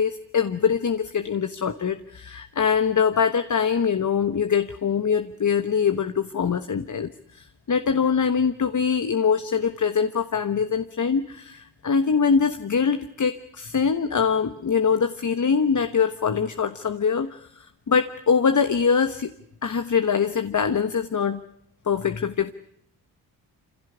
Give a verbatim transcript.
everything is getting distorted. And uh, by the time you know you get home, you're barely able to form a sentence, let alone, I mean, to be emotionally present for families and friends. And I think when this guilt kicks in, um, you know the feeling that you're falling short somewhere. But over the years, I have realized that balance is not perfect fifty.